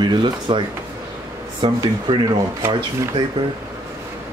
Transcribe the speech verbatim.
It looks like something printed on parchment paper.